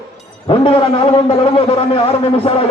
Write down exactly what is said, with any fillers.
రెండు వేల నాలుగు వందల అడుగుల దూరాన్ని ఆరు నిమిషాల